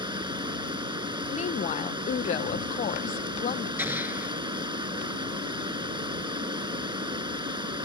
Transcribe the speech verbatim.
Meanwhile, Udo, of course, blundered.